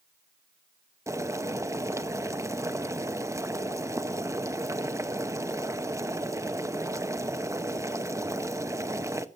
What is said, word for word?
(no speech)